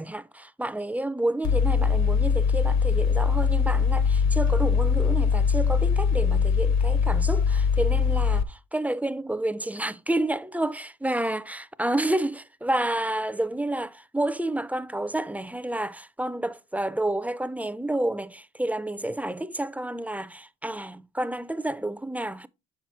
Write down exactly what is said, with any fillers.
hạn. Bạn ấy muốn như thế này, bạn ấy muốn như thế kia, bạn thể hiện rõ hơn nhưng bạn lại chưa có đủ ngôn ngữ này và chưa có biết cách để mà thể hiện cái cảm xúc. Thế nên là cái lời khuyên của Huyền chỉ là kiên nhẫn thôi. Và, ờ, và giống như là mỗi khi mà con cáu giận này, hay là con đập vào đồ hay con ném đồ này, thì là mình sẽ giải thích cho con là "À, con đang tức giận, đúng không nào?"